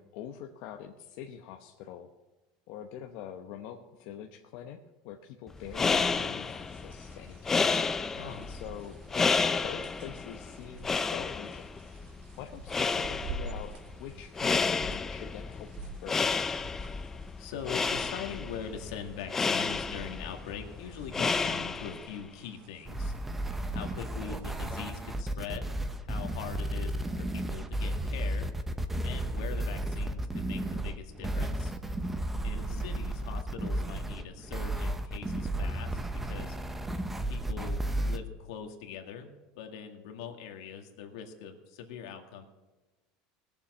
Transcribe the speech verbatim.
overcrowded city hospital or a bit of a remote village clinic where people barely access sanitation. So places seem to. Why don't you figure out which places should get help first? So deciding where to send vaccines during an outbreak usually comes down to a few key things. How quickly the disease can spread, how hard it is for people to get care, and where the vaccines can make the biggest difference. In cities, hospitals might need a surge in cases fast because people live close together, but in remote areas, the risk of severe outcome